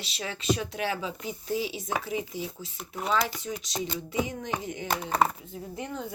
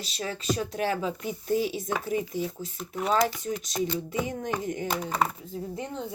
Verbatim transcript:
що якщо треба піти і закрити якусь ситуацію, чи людину, з людиною